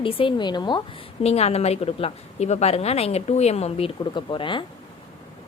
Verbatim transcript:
Design வேணுமோ நீங்கள் அந்த மாதிரி கொடுக்கலாம். இப்போ பாருங்கள், நான் இங்கே டூ எம்எம் பீட் கொடுக்க போகிறேன்.